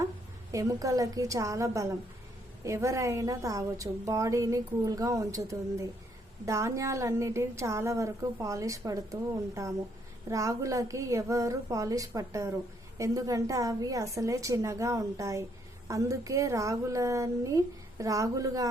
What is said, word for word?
ఎముకలకి చాలా బలం, ఎవరైనా తాగొచ్చు, బాడీని కూల్గా ఉంచుతుంది. ధాన్యాలన్నిటిని చాలా వరకు పాలిష్ పడుతూ ఉంటాము. రాగులకి ఎవరు పాలిష్ పట్టరు, ఎందుకంటే అవి అసలే చిన్నగా ఉంటాయి. అందుకే రాగులని రాగులుగా